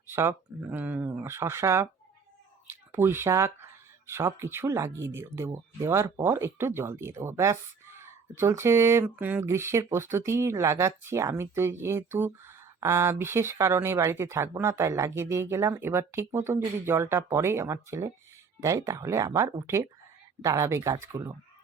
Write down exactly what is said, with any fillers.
সব শসা পুঁই শাক সব কিছু লাগিয়ে দেবো। দেওয়ার পর একটু জল দিয়ে দেবো, ব্যাস। চলছে গ্রীষ্মের প্রস্তুতি, লাগাচ্ছি। আমি তো যেহেতু বিশেষ কারণে বাড়িতে থাকবো না, তাই লাগিয়ে দিয়ে গেলাম। এবার ঠিক মতন যদি জলটা পড়ে আমার ছেলে দেয়, তাহলে আবার উঠে দাঁড়াবে গাছগুলো।